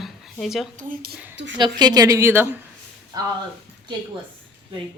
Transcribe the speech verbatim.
এই যে কে কে রিভিউ দাও কেক ওয়াজ ভেরি গুড